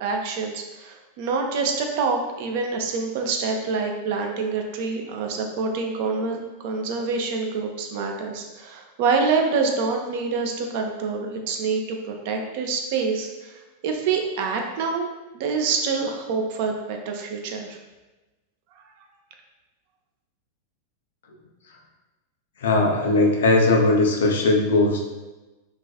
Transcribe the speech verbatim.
actions, not just a talk. Even a simple step like planting a tree or supporting conver- conservation groups matters. Wildlife does not need us to control, it's need to protect its space. If we act now, there is still hope for a better future. Yeah, like as our discussion goes